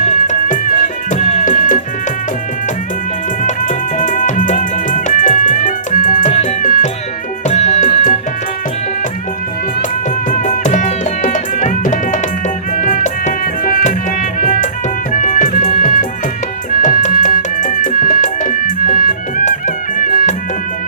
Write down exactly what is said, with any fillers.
(no speech)